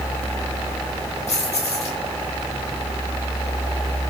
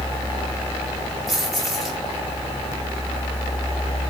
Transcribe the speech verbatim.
(no speech)